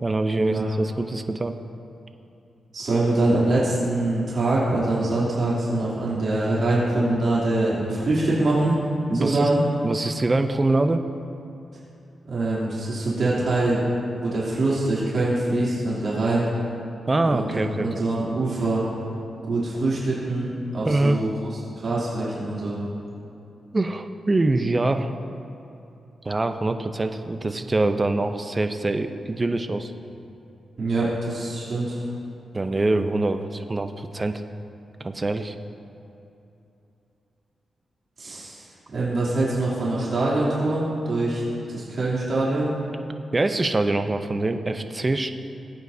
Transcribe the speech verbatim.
Dann habe ich wenigstens was Ähm, Gutes getan. Sollen wir dann am letzten Tag, also am Sonntag, so noch an der Rheinpromenade ein Frühstück machen, Was ist, zusammen? was ist die Rheinpromenade? Ähm, das ist so der Teil, wo der Fluss durch Köln fließt, also der Rhein. Ah, Und okay, dann okay, kann man okay. so am Ufer gut frühstücken, auf Mhm. so großen Grasflächen und so. Ja, ja, hundert Prozent. Das sieht ja dann auch safe sehr idyllisch aus. Ja, das stimmt. Ja, nee, hundert hundert Prozent. Ganz ehrlich. Ähm, was hältst du noch von einer Stadiontour durch das Köln-Stadion? Wie heißt das Stadion nochmal von dem? F C?